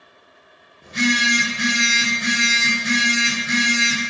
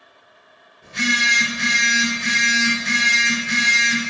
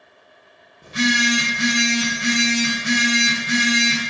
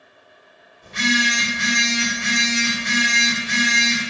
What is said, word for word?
(no speech)